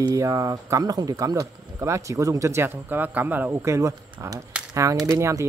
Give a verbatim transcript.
thì uh, cắm nó không thể cắm được, các bác chỉ có dùng chân dẹt thôi, các bác cắm vào là ok luôn. Đấy. Hàng như bên em thì